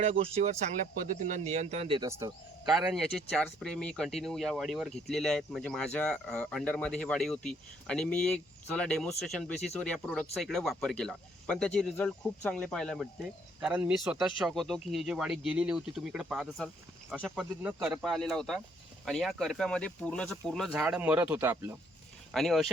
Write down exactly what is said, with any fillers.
सगळ्या गोष्टीवर चांगल्या पद्धतीनं नियंत्रण देत असतं, कारण याचे चार स्प्रे मी कंटिन्यू या वाडीवर घेतलेले आहेत. म्हणजे माझ्या अंडरमध्ये ही वाडी होती आणि मी एक चला डेमॉन्स्ट्रेशन बेसिसवर या प्रोडक्टचा इकडे वापर केला, पण त्याचे रिझल्ट खूप चांगले पाहायला मिळते. कारण मी स्वतः शॉक होतो की ही जी वाडी गेलेली होती, तुम्ही इकडे पाहत असाल अशा पद्धतीनं करपा आलेला होता आणि या करप्यामध्ये पूर्णचं पूर्ण झाड मरत होतं आपलं. आणि अशा